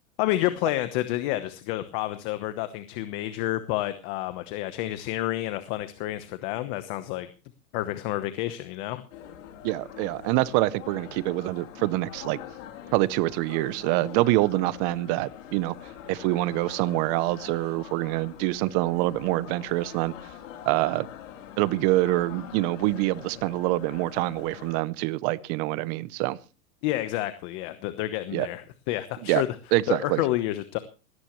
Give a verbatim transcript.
I mean, you're planning to, to yeah, just to go to the province over, nothing too major, but um, a, yeah, change of scenery and a fun experience for them. That sounds like the perfect summer vacation, you know? Yeah, yeah, and that's what I think we're going to keep it with for the next, like, probably two or three years. Uh, they'll be old enough then that, you know, if we want to go somewhere else or if we're going to do something a little bit more adventurous, then uh, it'll be good, or, you know, we'd be able to spend a little bit more time away from them too, like, you know what I mean? So. Yeah, exactly. Yeah, they're getting yeah. there. Yeah, I'm yeah, sure the, exactly. the early years are tough.